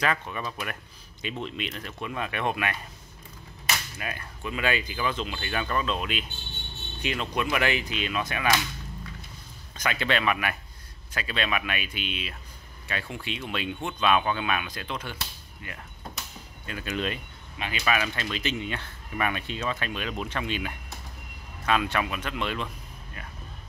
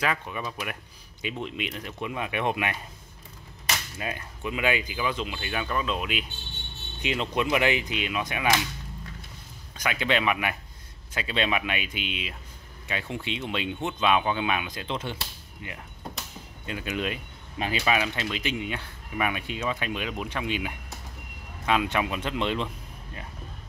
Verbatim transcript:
chắc của các bác vào đây. Cái bụi mịn nó sẽ cuốn vào cái hộp này. Đấy, cuốn vào đây thì các bác dùng một thời gian các bác đổ đi. Khi nó cuốn vào đây thì nó sẽ làm sạch cái bề mặt này. Sạch cái bề mặt này thì cái không khí của mình hút vào qua cái màng nó sẽ tốt hơn. Yeah. Đây là cái lưới màng HEPA em thay mới tinh rồi nhá. Cái màng này khi các bác thay mới là bốn trăm nghìn này. Hàn trong còn rất mới luôn. Yeah.